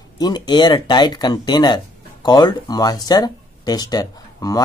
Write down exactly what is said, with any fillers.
in air tight container called moisture tester.